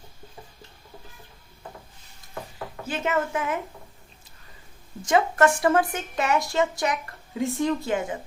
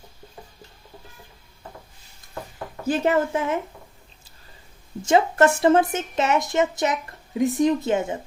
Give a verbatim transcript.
ये क्या होता है? जब कस्टमर से कैश या चेक रिसीव किया जाता